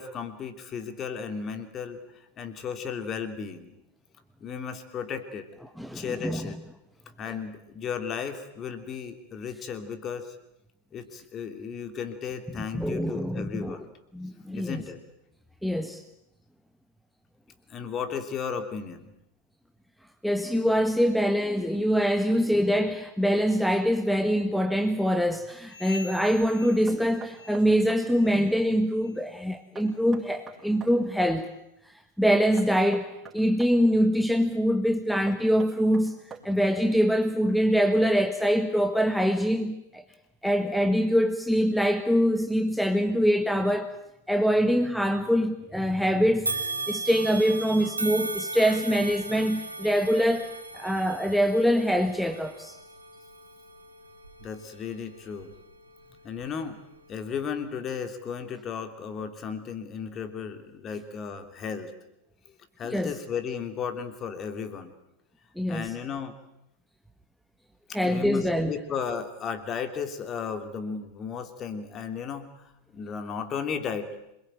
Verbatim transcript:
complete physical and mental and social well being. We must protect it, cherish it, and your life will be richer because it's uh, you can say thank you to everyone, isn't Yes. it? Yes. And what is your opinion? Yes, you are say balance. You as you say that balanced diet is very important for us. And I want to discuss uh, measures to maintain improve improve improve health. Balanced diet, eating nutrition food with plenty of fruits and vegetable food, and regular exercise, proper hygiene, and adequate sleep, like to sleep seven to eight hours, avoiding harmful uh, habits, staying away from smoke, stress management, regular uh, regular health checkups. That's really true. And you know, everyone today is going to talk about something incredible like uh, health. Health is Yes, very important for everyone. And yes, you know, we health is must keep wealth. uh, our diet is uh, the m- most thing. And you know, not only diet.